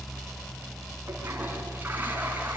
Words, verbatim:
(no speech)